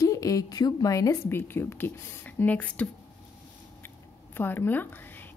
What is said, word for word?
కి ఏ cube minus B క్యూబ్కి. Next formula